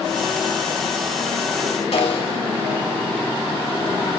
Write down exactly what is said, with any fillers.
(no speech)